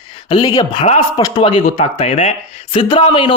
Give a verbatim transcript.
ಅಲ್ಲಿಗೆ ಬಹಳ ಸ್ಪಷ್ಟವಾಗಿ ಗೊತ್ತಾಗ್ತಾ ಇದೆ ಸಿದ್ದರಾಮಯ್ಯ